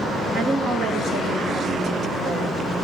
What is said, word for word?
Having already taken